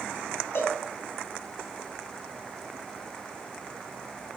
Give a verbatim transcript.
(no speech)